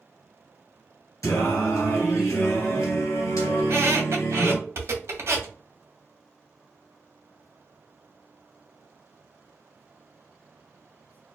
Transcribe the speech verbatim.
(no speech)